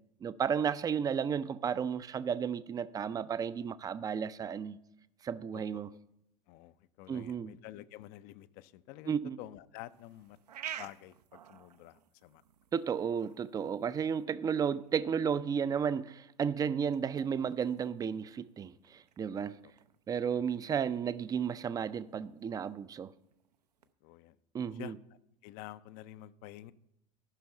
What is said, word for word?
'no, parang nasa iyo na lang 'yun kung paano mo siya gagamitin ng tama para hindi makaabala sa ano, eh, sa buhay mo. Oo, ikaw lang 'yan, may Mhm. lalagyan mo ng limitasyon. Talagang Mm. totoo nga, lahat ng mat bagay 'pag sumobra, masama. Totoo, totoo. Kasi yung teknolo teknolohiya naman andiyan 'yan dahil may magandang benefit, eh, 'di ba? To Pero minsan nagiging masama din 'pag inaabuso. Totoo 'yan. O siya, Mhm. kailangan ko na rin magpahinga.